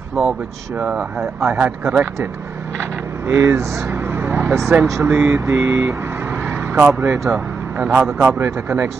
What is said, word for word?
flaw which uh, I had corrected is essentially the carburetor and how the carburetor connects